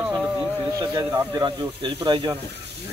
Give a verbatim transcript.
राज stage पर आई जाना।